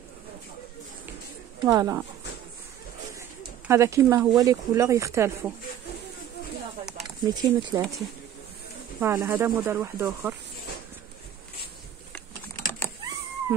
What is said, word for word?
فوالا هذا كما هو لي كولور يختلفوا. ميتين وثلاثين. فوالا هذا موديل واحد اخر.